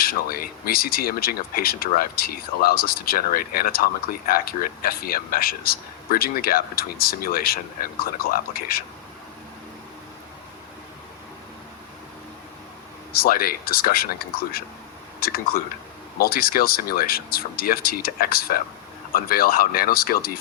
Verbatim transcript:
Additionally, M E C T imaging of patient-derived teeth allows us to generate anatomically accurate F E M meshes, bridging the gap between simulation and clinical application. Slide eight, discussion and conclusion. To conclude, multiscale simulations from D F T to X F E M unveil how nanoscale